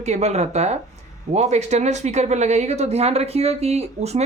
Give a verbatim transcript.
cable रहता है वो आप एक्सटर्नल स्पीकर पे लगाइएगा तो ध्यान रखिएगा कि उसमें